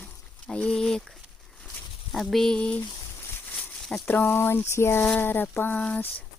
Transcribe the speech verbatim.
આ એક, આ બે, આ ત્રણ, ચાર, આ પાંચ,